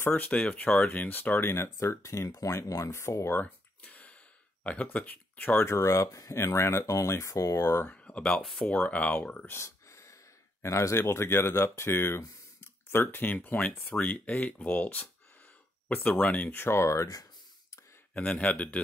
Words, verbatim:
First day of charging, starting at thirteen point one four. I hooked the ch charger up and ran it only for about four hours. And I was able to get it up to thirteen point three eight volts with the running charge, and then had to